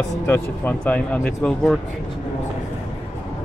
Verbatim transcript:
Just touch it one time and it will work.